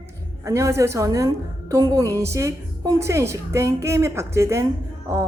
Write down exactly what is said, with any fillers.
안녕하세요. 저는 동공인식, 홍채 인식된 게임에 박제된 어,